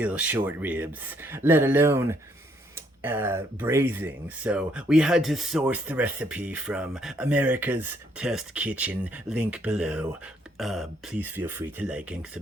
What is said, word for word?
short ribs, let alone uh, braising. So we had to source the recipe from America's Test Kitchen, link below. Uh, please feel free to like and subscribe.